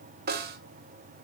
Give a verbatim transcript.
(no speech)